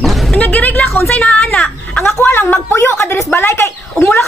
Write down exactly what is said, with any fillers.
Nya giregla kon say naa ana. Ang ako lang magpuyo ka diris balay kay ug mula